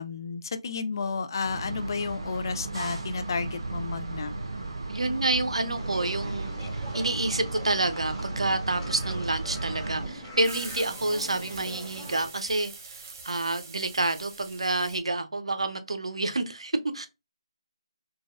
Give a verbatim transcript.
Um, sa tingin mo, ah, ano ba yung oras na tina-target mong mag-nap? Yun nga yung ano ko, yung iniisip ko talaga pagkatapos ng lunch talaga. Pero hindi ako sabing mahihiga kasi, ah, delikado 'pag nahiga ako baka matuluyan na yung